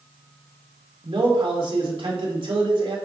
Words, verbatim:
No policy is attempted until it is